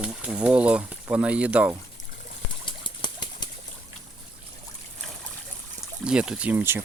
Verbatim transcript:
воло понаїдав. Є тут їм